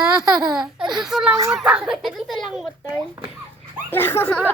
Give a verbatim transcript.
Ito tulang motor. Ito tulang motor.